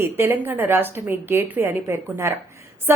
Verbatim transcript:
తెలంగాణ రాష్ట్రమే గేట్వే అని పేర్కొన్నారు.